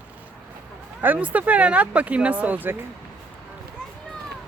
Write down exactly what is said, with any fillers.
Hadi Mustafa Eren at bakayım nasıl olacak.